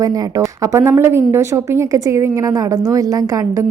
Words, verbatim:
തന്നെ കേട്ടോ. അപ്പം നമ്മൾ വിൻഡോ ഷോപ്പിംഗ് ഒക്കെ ചെയ്ത് ഇങ്ങനെ നടന്നു എല്ലാം കണ്ടു